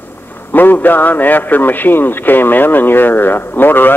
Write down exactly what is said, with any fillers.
moved on after machines came in and your uh, motorized